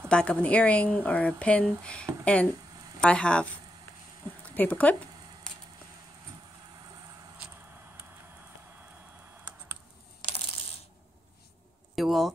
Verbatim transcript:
the back of an earring or a pin, and I have a paper clip. You will